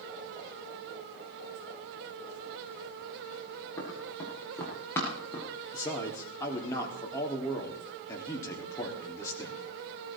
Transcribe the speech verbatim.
Besides, I would not for all the world have you take a part in this thing.